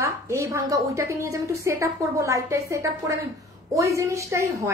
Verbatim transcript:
এই ভাঙ্গা ওইটাকে নিয়ে যে আমি একটু সেট আপ করবো, লাইটটাই সেট আপ করে আমি ওই জিনিসটাই হয়।